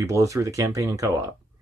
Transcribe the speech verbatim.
We blow through the campaign in co-op.